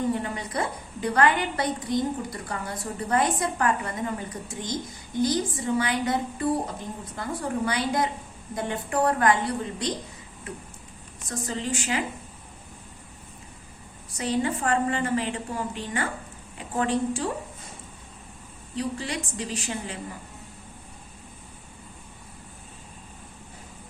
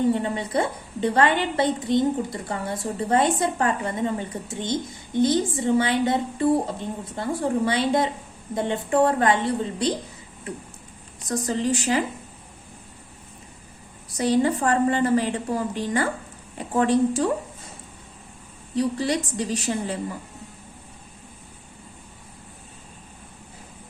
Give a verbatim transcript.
இங்கே நம்மளுக்கு divided by த்ரீன்னு கொடுத்துருக்காங்க. ஸோ டிவைசர் பார்ட் வந்து நம்மளுக்கு த்ரீ, லீவ்ஸ் ரிமைண்டர் டூ அப்படின்னு கொடுத்துருக்காங்க. So remainder the leftover value will be two. So solution, so என்ன formula நம்ம எடுப்போம் அப்படின்னா according to Euclid's division lemma.